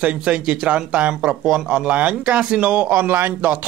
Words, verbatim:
ផ្សេងៗជាច្រើនតាមប្រព័ន្ធអនឡាញ casino online ដ៏